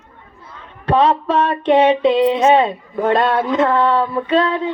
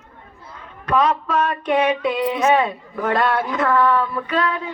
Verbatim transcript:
पापा कहते हैं बड़ा नाम कर